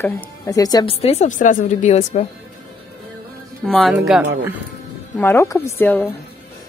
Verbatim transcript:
Какая? А если тебя бы встретила, бы сразу влюбилась бы. Манго. Марокко сделала?